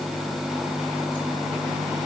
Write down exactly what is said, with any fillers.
(no speech)